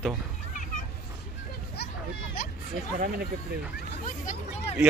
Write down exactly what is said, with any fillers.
तो